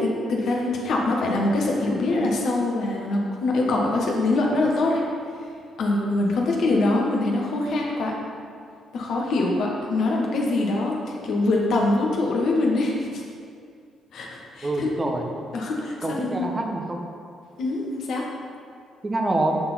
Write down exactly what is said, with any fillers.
thực ra triết học nó phải là một cái sự hiểu biết rất là sâu và nó, nó yêu cầu phải có sự lý luận rất là tốt ấy. Ờ, mình không thích cái điều đó, mình thấy nó khô khan quá, nó khó hiểu quá, nó là một cái gì đó kiểu vượt tầm vũ trụ đối với mình ấy. Ừ đúng rồi. Cậu thích nghe hát mình không? Ừ, sao? Thích hát hò.